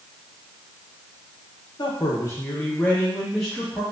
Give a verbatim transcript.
The fur was nearly ready when Mister